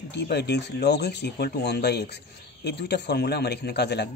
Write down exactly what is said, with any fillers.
D by dx log x equal to one by x, এই দুইটা formula আমার এখানে কাজে লাগবে।